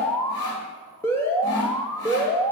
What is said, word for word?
(no speech)